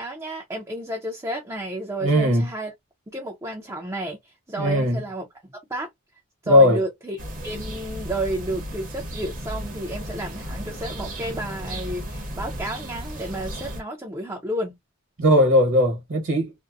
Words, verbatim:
áo nhá, em in ra cho sếp này, rồi em sẽ Ừm. hai cái mục quan trọng này, rồi em sẽ Ừm. làm một bản tóm tắt, rồi Rồi. được thì em rồi được thì sếp duyệt xong thì em sẽ làm hẳn cho sếp một cái bài báo cáo ngắn để mà sếp nói trong buổi họp luôn. Rồi, rồi, rồi, nhất trí.